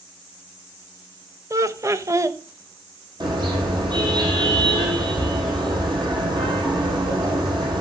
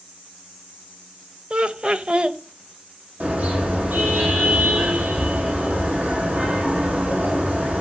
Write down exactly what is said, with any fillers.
(no speech)